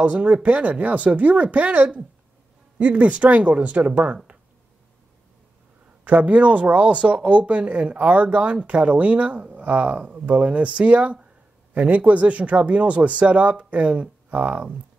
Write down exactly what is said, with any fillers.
and repented. Yeah, so if you repented, you'd be strangled instead of burnt. Tribunals were also opened in Aragon, Catalina, uh, Valencia. An Inquisition tribunals was set up in um,